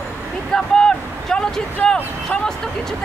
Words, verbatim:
বিজ্ঞাপন, চলচ্চিত্র, সমস্ত কিছুতে